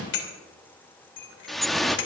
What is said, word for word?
(no speech)